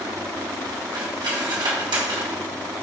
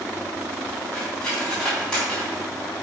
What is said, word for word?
(no speech)